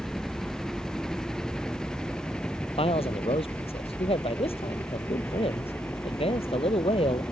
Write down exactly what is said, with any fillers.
Files on the Rose Princess, who had by this time become good friends, advanced a little wail